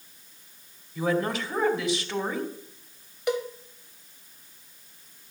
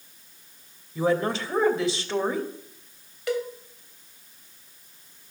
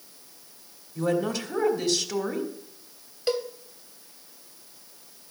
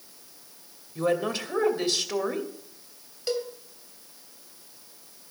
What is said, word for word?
You had not heard of this story?